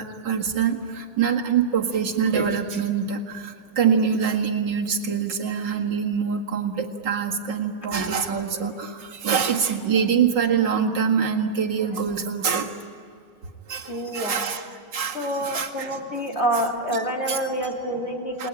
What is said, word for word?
personal and professional development, continue learning new skills, uh, handling more complex tasks and projects also. It's leading for a long term and career goals also. Yeah. So some of the uh, uh, whenever we are choosing the